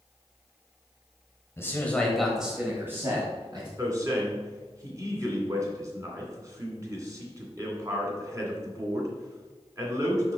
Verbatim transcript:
As soon as I had got the spinnaker set, I... So saying, he eagerly whetted his knife, assumed his seat of empire at the head of the board, and loaded the